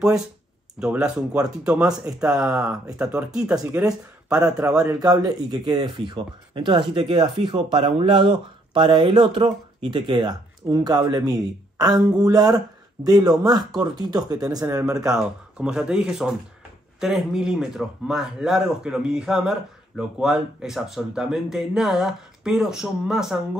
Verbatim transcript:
Después doblás un cuartito más esta, esta tuerquita si querés para trabar el cable y que quede fijo. Entonces así te queda fijo para un lado, para el otro y te queda un cable M I D I angular de lo más cortitos que tenés en el mercado. Como ya te dije, son tres milímetros más largos que los M I D I Hammer, lo cual es absolutamente nada, pero son más angostos